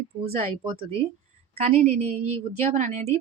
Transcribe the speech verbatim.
పూజ అయిపోతది. కానీ నేను ఈ ఉద్యాపన అనేది